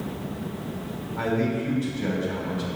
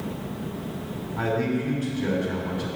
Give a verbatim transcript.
I leave you to judge how much